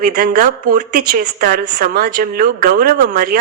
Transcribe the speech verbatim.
విధంగా పూర్తి చేస్తారు. సమాజంలో గౌరవ మర్యాద